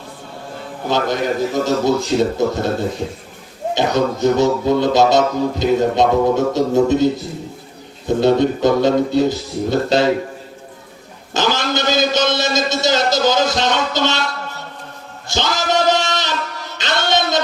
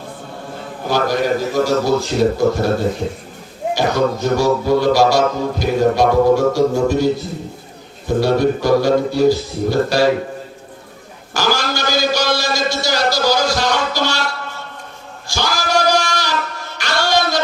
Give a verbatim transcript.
আমার ভাইরা যে কথা বলছিলেন কথাটা দেখে, এখন যুবক বললো বাবা তুমি ফিরে যাও, বাবা বললো তো নবীর চিনি, তো নবীর কল্যাণ দিয়ে এসছি। তাই আমার নবীর কল্যাণ এত বড় সাহস তোমার?